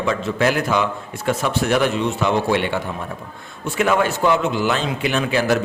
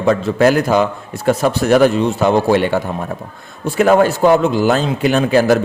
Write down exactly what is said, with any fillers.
But जो पहले था इसका सबसे ज़्यादा जो यूज़ था वो कोयले का था हमारे पास। उसके अलावा इसको आप लोग लाइम किलन के अंदर